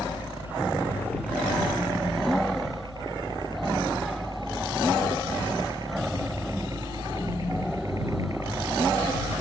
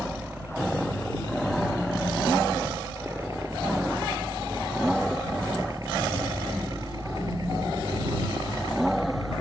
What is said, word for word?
(no speech)